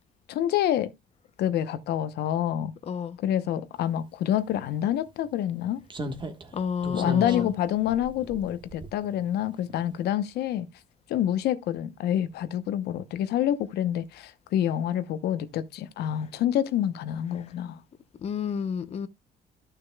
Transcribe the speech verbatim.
천재급에 가까워서 어, 그래서 아마 고등학교를 안 다녔다 그랬나? Bestand feit. 뭐 안 어, 다니고 바둑만 하고도 뭐 이렇게 됐다 그랬나? 그래서 나는 그 당시에 좀 무시했거든. 에이, 바둑으로 뭘 어떻게 살려고 그랬는데 그 영화를 보고 느꼈지. 아, 천재들만 가능한 거구나. 음, 음.